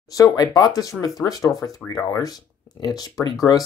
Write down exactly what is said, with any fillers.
So I bought this from a thrift store for three dollars. It's pretty gross